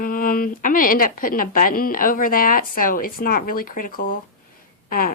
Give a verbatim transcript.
Um, I'm going to end up putting a button over that, so it's not really critical. Uh,